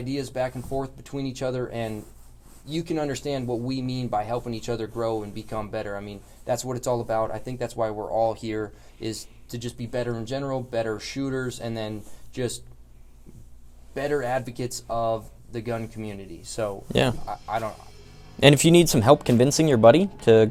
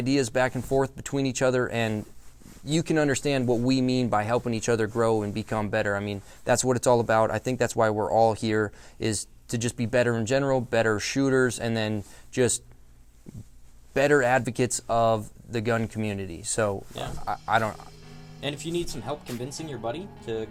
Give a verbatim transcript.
ideas back and forth between each other, and you can understand what we mean by helping each other grow and become better. I mean, that's what it's all about. I think that's why we're all here, is to just be better in general, better shooters, and then just better advocates of the gun community. So yeah, I, I don't. And if you need some help convincing your buddy to